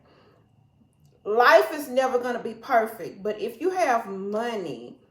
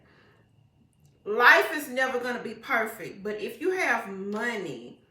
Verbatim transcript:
life is never going to be perfect, but if you have money